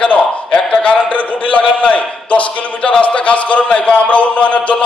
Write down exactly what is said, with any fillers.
কেন একটা কারেন্টের খুঁটি লাগান নাই, দশ কিলোমিটার রাস্তা কাজ করেন নাই, আমরা উন্নয়নের জন্য